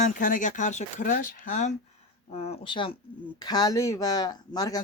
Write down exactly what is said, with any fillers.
Kanaga qarshi kurash ham o'sha kaliy va margan